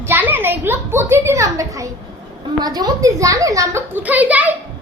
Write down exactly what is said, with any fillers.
জানেন এগুলো প্রতিদিন আমরা খাই, মাঝে মধ্যে জানেন আমরা কোথায় যাই?